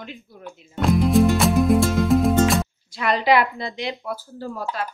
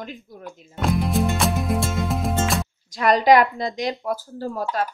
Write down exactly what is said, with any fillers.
মরিচ গুঁড়ো দিলাম। ঝালটা আপনাদের পছন্দ মতো